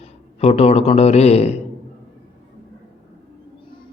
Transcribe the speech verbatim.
Photo ಹೊಡ್ಕೊಂಡವ್ರಿ.